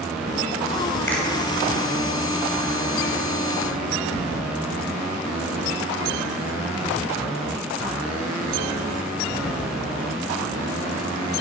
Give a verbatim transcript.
(no speech)